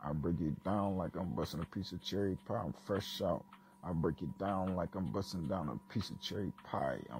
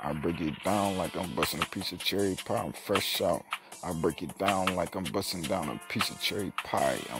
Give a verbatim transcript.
I break it down like I'm busting a piece of cherry pie. I'm fresh out. I break it down like I'm busting down a piece of cherry pie. I'm